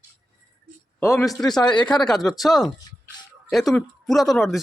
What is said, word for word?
ও মিস্ত্রি সাহেব, এখানে কাজ করছো? এ তুমি পুরাতন রড দিচ্ছ।